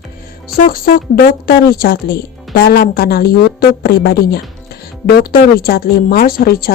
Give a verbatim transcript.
Sosok dokter Richard Lee dalam kanal YouTube pribadinya. dokter Richard Lee Marsh Richard